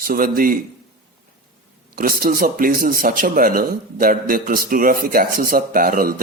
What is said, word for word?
So when the crystals are placed in such a manner that their crystallographic axes are parallel,